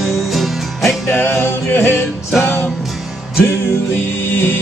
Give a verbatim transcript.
Hang down your head, Tom Dooley.